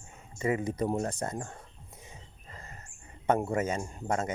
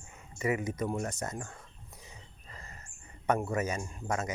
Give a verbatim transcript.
Trail dito mula sa ano, Panggurayan, Barangay